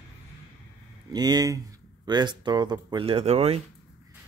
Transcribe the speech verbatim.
Y pues todo por el día de hoy.